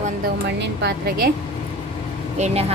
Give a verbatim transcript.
ಒಂದು ಮಣ್ಣಿನ ಪಾತ್ರೆಗೆ ಎಣ್ಣೆ